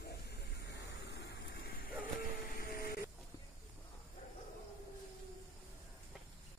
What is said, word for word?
(no speech)